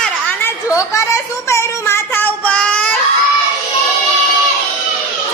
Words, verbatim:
આના જોકરે શું પહેર્યું માથા ઉપર?